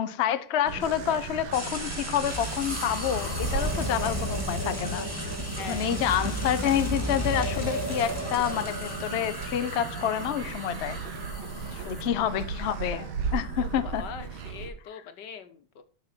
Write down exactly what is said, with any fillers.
Site crush হলে তো আসলে কখন ঠিক হবে কখন পাবো এটারও তো জানার কোনো উপায় থাকে না। হ্যাঁ, মানে এই যে আনসার্টেনিটিটা যে আসলে কি একটা মানে ভেতরে থ্রিল কাজ করে না ওই সময়টায়, আসলে কি হবে কি হবে। ও বাবা, সে তো মানে